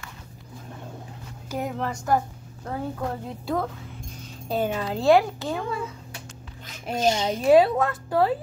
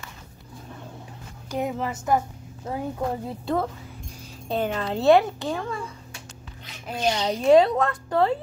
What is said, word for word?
¿Qué más está? Sónico YouTube. En Ariel, ¿qué más? En Ariel, estoy.